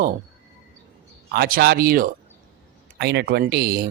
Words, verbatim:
ఆచార్యులు అయినటువంటి